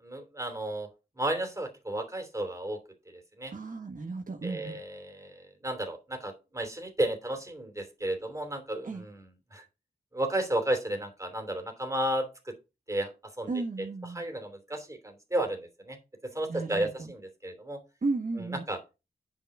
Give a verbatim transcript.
むあの、周りの人が結構若い人が多くてですね。ああ、なるほど。うんうん。で、なんだろう、なんか、ま、一緒に行ってね、楽しいんですけれども、なんか、うええ。ん、若い人は若い人でなんか、なんだろう、仲間作って遊んうんうでいて、ちょっとん。入るのが難しい感じではあるんですよね。別にその人たちは優なるほど。しいんですけれども、うんうんううん、なんん。か